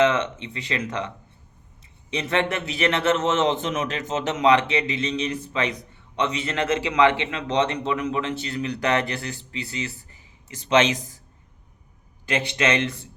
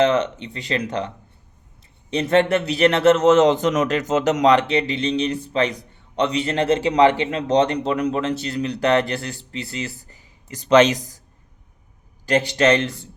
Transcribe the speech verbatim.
efficient था. In fact, the Vijayanagar was also noted for the market dealing in spice. और विजयनगर के market में बहुत इंपॉर्टेंट इंपॉर्टेंट चीज़ मिलता है, जैसे स्पीसीज, स्पाइस, टेक्सटाइल्स,